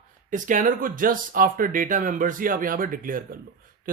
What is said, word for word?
Scanner को just after data members ही आप यहाँ पे डिक्लेयर कर लो।